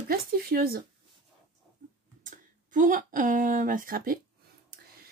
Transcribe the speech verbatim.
plastifieuse pour euh, bah, scraper.